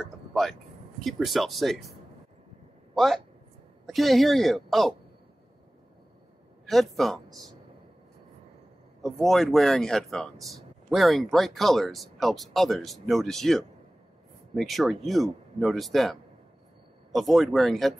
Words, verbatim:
of the bike. Keep yourself safe. What? I can't hear you. Oh. Headphones. Avoid wearing headphones. Wearing bright colors helps others notice you. Make sure you notice them. Avoid wearing headphones.